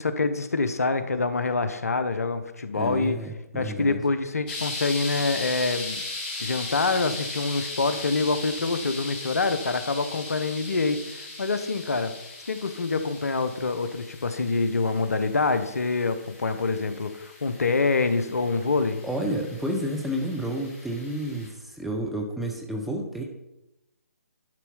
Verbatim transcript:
só quer desestressar, né? Quer dar uma relaxada, joga um futebol é, e eu acho que depois disso a gente consegue, né, é, jantar, assistir um esporte ali, igual eu falei pra você, eu tô nesse horário, o cara acaba acompanhando a N B A. Mas assim, cara, você tem costume de acompanhar outro, outro tipo assim de, de uma modalidade? Você acompanha, por exemplo, um tênis ou um vôlei? Olha, pois é, você me lembrou, o tênis, eu, eu comecei, eu voltei